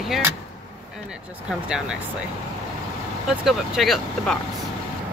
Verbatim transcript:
here, and it just comes down nicely. Let's go check out the box.